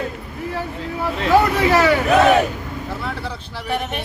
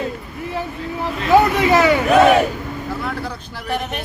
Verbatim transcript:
ಕರ್ನಾಟಕ ರಕ್ಷಣಾ ವೇದಿಕೆ